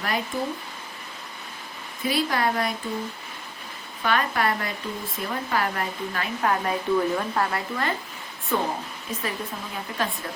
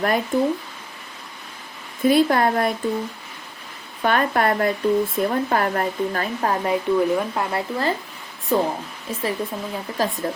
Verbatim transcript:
by two, three pi by two, five pi by two, seven pi by two, nine pi by two, eleven pi by two and so on. इस तरीके से हम लोग यहाँ पे consider